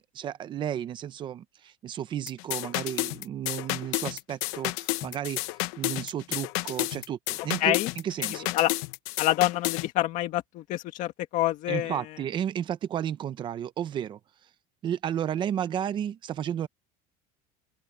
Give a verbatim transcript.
cioè lei, nel senso nel suo fisico, magari nel nel suo aspetto, magari nel suo trucco, cioè tutto. In che Okay. in che Quindi senso? alla alla donna non devi far mai battute su certe E infatti cose. e e infatti qua l'incontrario, ovvero l allora lei magari sta facendo